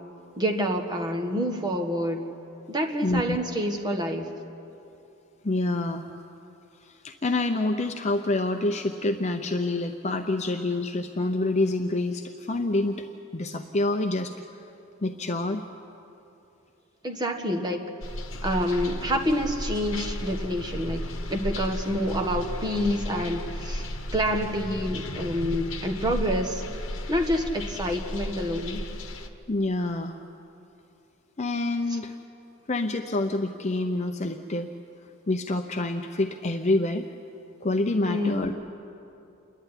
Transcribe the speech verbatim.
get up and move forward. That resilience stays for life. Yeah. And I noticed how priorities shifted naturally, like parties reduced, responsibilities increased, fun didn't disappear, it just matured. Exactly, like um, happiness changed definition. Like it becomes more about peace and clarity um, and progress, not just excitement alone. Yeah. And friendships also became, you know, selective. We stopped trying to fit everywhere. Quality mattered.